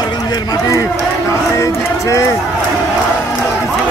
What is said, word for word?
মাটি দিচ্ছে